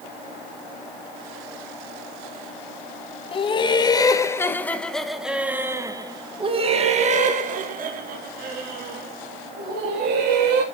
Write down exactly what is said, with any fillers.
(no speech)